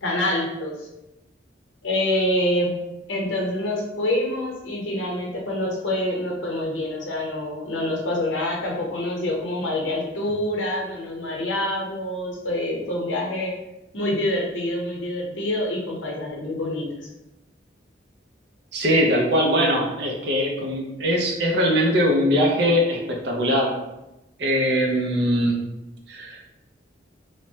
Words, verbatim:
tan altos. Eh, entonces nos fuimos y finalmente pues nos fue, nos fue muy bien, o sea, no, no nos pasó nada, tampoco nos dio como mal de altura, no nos mareamos, fue, fue un viaje muy divertido, muy divertido y con paisajes muy bonitos. Sí, tal cual. Bueno, es que con- es, es realmente un viaje espectacular. Eh,